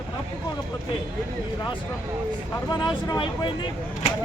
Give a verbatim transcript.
తప్పుకోకపోతే ఈ రాష్ట్రం సర్వనాశనం అయిపోయింది.